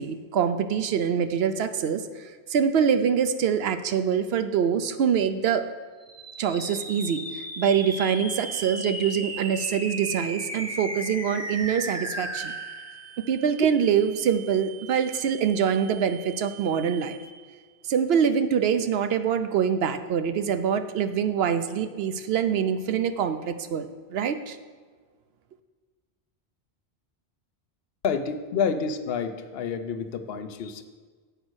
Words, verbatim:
competition, and material success, simple living is still achievable for those who make the choices easy by redefining success, reducing unnecessary desires, and focusing on inner satisfaction. People can live simple while still enjoying the benefits of modern life. Simple living today is not about going backward, it is about living wisely, peaceful, and meaningful in a complex world, right? Yeah, it, yeah, it is right. I agree with the points you said.